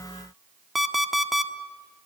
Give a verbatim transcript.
(no speech)